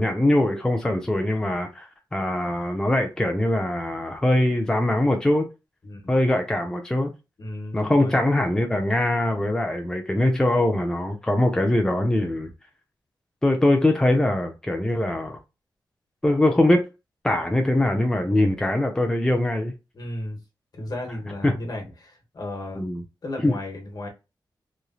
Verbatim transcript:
nhắn nhủi không sần sùi nhưng mà à, nó lại kiểu như là hơi dám nắng một chút, ừ. hơi gợi cảm một chút, ừ. nó không trắng hẳn như là Nga với lại mấy cái nước châu Âu mà nó có một cái gì đó nhìn tôi tôi cứ thấy là kiểu như là tôi, tôi không biết tả như thế nào nhưng mà nhìn cái là tôi đã yêu ngay. Ừ. Thực ra thì là như này, ờ, ừ. tức là ngoài ngoài